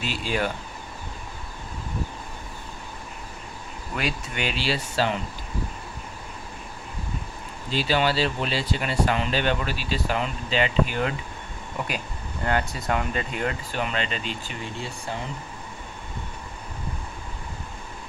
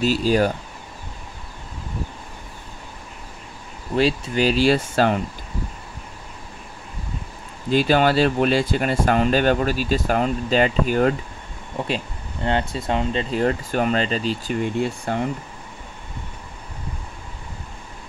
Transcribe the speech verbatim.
the air with various sound। যেহেতু আমাদের বলেছে এখানে সাউন্ডের ব্যাপারে দিতে সাউন্ড দ্যাট হিয়ার্ড, ওকে আছে সাউন্ড দ্যাট হিয়ার্ড, সো আমরা এটা দিচ্ছি ভেরিয়াস সাউন্ড।